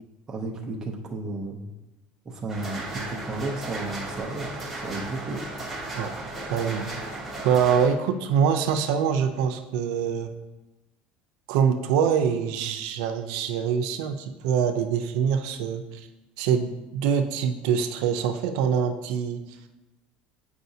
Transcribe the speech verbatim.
avec lui quelques, enfin, quelques paroles, ça, ça aide, ça aide beaucoup. Ouais. Ouais. Bah, écoute, moi, sincèrement, je pense que, comme toi, et j'a- j'ai réussi un petit peu à les définir, ce, ces deux types de stress. En fait, on a un petit,